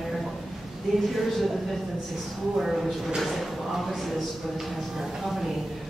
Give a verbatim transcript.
The interiors of the fifth and sixth floor, which were the central offices for the Transparent Company,